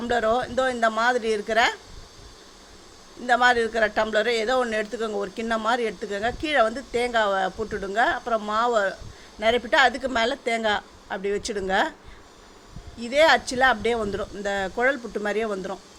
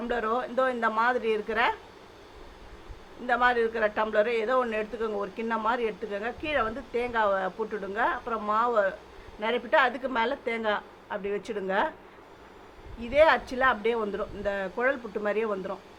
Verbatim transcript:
டம்ளரோ இதோ இந்த மாதிரி இருக்கிற இந்த மாதிரி இருக்கிற டம்ளரோ ஏதோ ஒன்று எடுத்துக்கோங்க, ஒரு கிண்ணம் மாதிரி எடுத்துக்கோங்க. கீழே வந்து தேங்காவை போட்டுடுங்க. அப்புறம் மாவை நிரப்பிட்டு அதுக்கு மேலே தேங்காய் அப்படி வச்சுடுங்க. இதே அச்சில் அப்படியே வந்துடும், இந்த குழல் புட்டு மாதிரியே வந்துடும்.